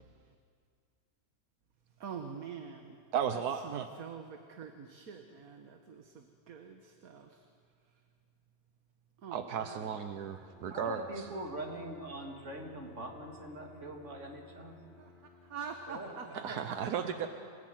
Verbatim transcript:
Oh man, that was a lot. Huh? Velvet curtain shit, man. That was some good stuff. Oh, I'll pass God. along your regards. Are people running on train compartments in that film by any chance? I don't think that.